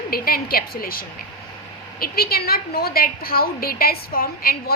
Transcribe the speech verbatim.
Data encapsulation में. It we cannot know that how data is formed and what